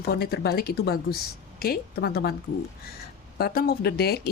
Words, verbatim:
fontnya terbalik itu bagus. Oke, okay, teman-temanku. Bottom of the deck